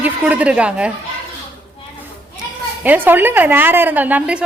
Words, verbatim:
Gift கொடுத்துருக்காங்க. ஏதோ சொல்லுங்க, நேரம் இருந்தாலும் நன்றி.